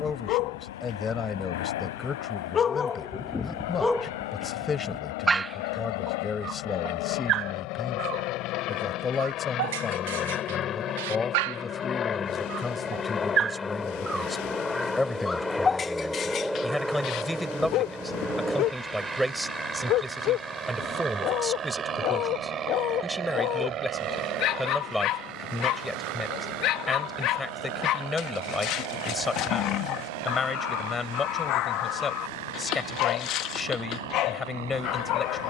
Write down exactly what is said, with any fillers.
overshoes, and then I noticed that Gertrude was limping, not much, but sufficiently to make her progress very slow and seemingly painful. We got the lights on the fireway and looked all through the three rooms that constituted this wing of the basement. Everything was quiet and empty. He had a kind of vivid loveliness, accompanied by grace, simplicity, and a form of exquisite proportions. When she married Lord Blessington, her love life had not yet commenced, and, in fact, there could be no love life in such a union. A marriage with a man much older than herself, scatterbrained, showy, and having no intellectual